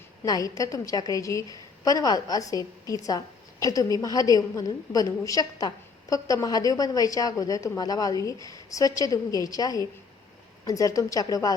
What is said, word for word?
नाही तर तुमच्याकडे जी पण असेल तिचा तुम्ही महादेव म्हणून बनवू शकता. फक्त महादेव बनवायच्या अगोदर तुम्हाला वाळू ही स्वच्छ धुवून घ्यायची आहे. जर तुमच्याकडे वाळू